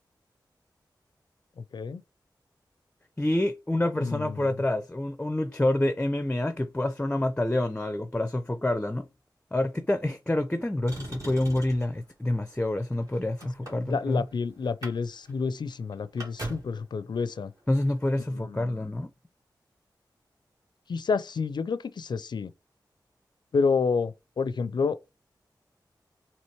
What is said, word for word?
Ok. Y una persona por Mm, atrás, un, un luchador de M M A que pueda hacer una mataleón o algo para sofocarlo, ¿no? A ver, ¿qué tan, eh, claro, ¿qué tan grueso es el cuello de un gorila? Es demasiado grueso, no podría sofocarlo, La, la creo. piel, la piel es gruesísima, la piel es súper, súper gruesa. Entonces no podría sofocarlo, Mm, ¿no? quizás sí, yo creo que quizás sí. Pero, por ejemplo,